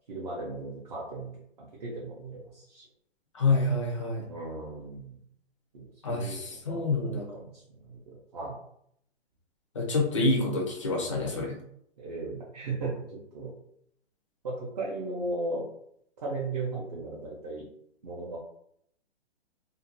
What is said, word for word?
昼間でもカーテン開けてても見えますし。はいはいはい。うん。あ、そうなんだ。かもしれないけど。はい。ちょっといいこと聞きましたね、それ。えー、ちょっと、まあ、都会の多燃料反転なら大体物が